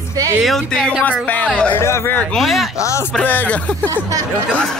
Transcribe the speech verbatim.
Eu tenho umas pérolas. Perdeu a vergonha? As pregas. Eu tenho umas